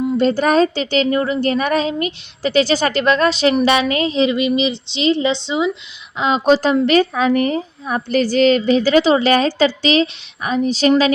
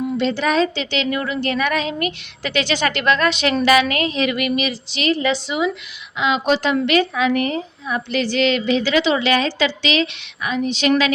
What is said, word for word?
भेद्रा आहेत ते ते निवडून घेणार आहे मी. तर त्याच्यासाठी बघा शेंगदाणे, हिरवी मिरची, लसूण, कोथिंबीर आणि आपले जे भेद्र तोडले आहेत तर ते आणि शेंगदाणे